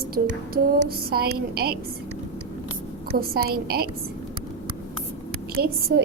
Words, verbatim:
to two sine x cosine x. Okay, so